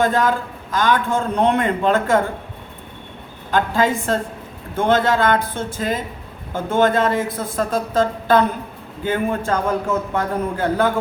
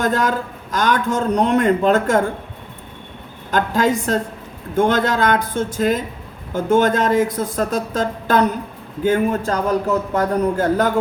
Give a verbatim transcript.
दो हज़ार आठ और नौ में बढ़कर अट्ठाईस दो हज़ार आठ सौ छः और दो हज़ार एक सौ सतहत्तर टन गेहूँ और चावल का उत्पादन हो गया। लगभग